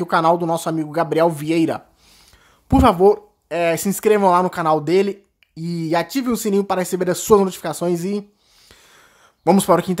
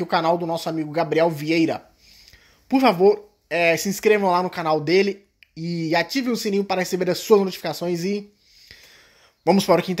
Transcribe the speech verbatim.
do canal do nosso amigo Gabriel Vieira. Por favor, é, se inscrevam lá no canal dele e ativem o sininho para receber as suas notificações e vamos para o que interessa.